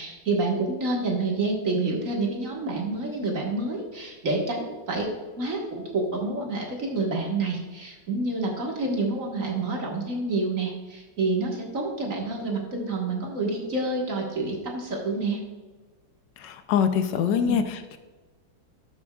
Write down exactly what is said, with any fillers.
Thì bạn cũng nên dành thời gian tìm hiểu thêm những cái nhóm bạn mới, những người bạn mới để tránh phải quá phụ thuộc vào mối quan hệ với cái người bạn này, cũng như là có thêm nhiều mối quan hệ, mở rộng thêm nhiều nè, thì nó sẽ tốt cho bạn hơn về mặt tinh thần. Bạn có người đi chơi, trò chuyện, tâm sự nè. Ờ, thiệt sự á nha,